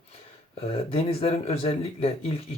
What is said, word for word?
Denizlerin özellikle ilk